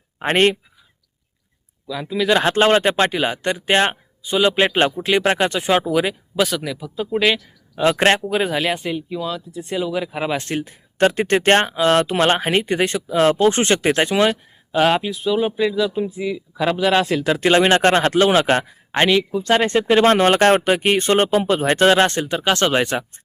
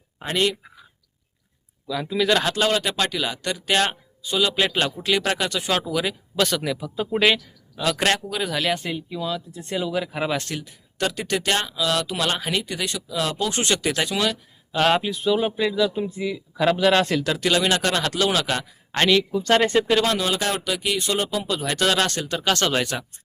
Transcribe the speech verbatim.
आणि तुम्ही जर हात लावला त्या पाटीला तर त्या सोलर प्लेटला कुठल्याही प्रकारचा शॉर्ट वगैरे बसत नाही. फक्त कुठे क्रॅक वगैरे झाले असेल किंवा तिचे सेल वगैरे खराब असतील तर तिथे त्या तुम्हाला हानी तिथे शक पोहोचू शकते. त्याच्यामुळे आपली सोलर प्लेट जर तुमची खराब जर असेल तर तिला विनाकारण हात लावू नका. आणि खूप सारे शेतकरी बांधवाला काय वाटतं की सोलर पंप धुवायचा जर असेल तर कसा धुवायचा,